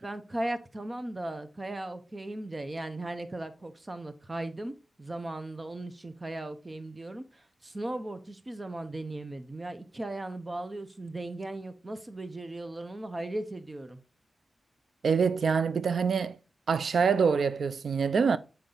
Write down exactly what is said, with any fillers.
Ben kayak tamam da kaya okeyim de yani her ne kadar korksam da kaydım zamanında onun için kaya okeyim diyorum. Snowboard hiçbir zaman deneyemedim ya iki ayağını bağlıyorsun dengen yok nasıl beceriyorlar onu hayret ediyorum. Evet, yani bir de hani aşağıya doğru yapıyorsun yine, değil mi?